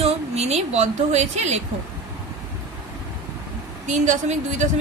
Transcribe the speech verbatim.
মেনে বদ্ধ হয়েছে লেখো। তিন দশমিক দুই দশমিক